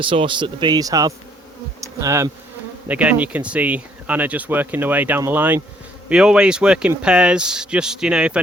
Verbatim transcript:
source that the bees have. Um, again, you can see Anna just working her way down the line. We always work in pairs, just, you know, if